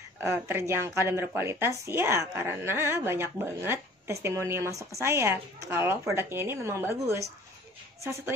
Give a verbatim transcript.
uh, terjangkau dan berkualitas? Ya karena banyak banget testimoni yang masuk ke saya kalau produknya ini memang bagus. Salah satunya